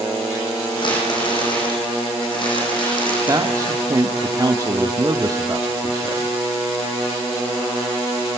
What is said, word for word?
That's the point the council is nervous about, he said.